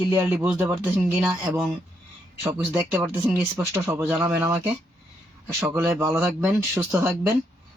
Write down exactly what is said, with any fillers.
Clearly বুঝতে পারতেছেন কিনা এবং সবকিছু দেখতে পারতেছেন কি স্পষ্ট, সব জানাবেন আমাকে। আর সকলে ভালো থাকবেন, সুস্থ থাকবেন।